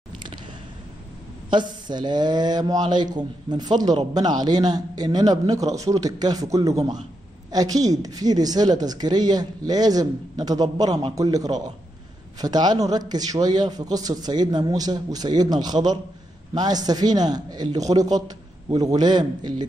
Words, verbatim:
السلام عليكم. من فضل ربنا علينا اننا بنقرأ سورة الكهف كل جمعة. اكيد في رسالة تذكيرية لازم نتدبرها مع كل قراءة، فتعالوا نركز شوية في قصة سيدنا موسى وسيدنا الخضر مع السفينة اللي خلقت والغلام اللي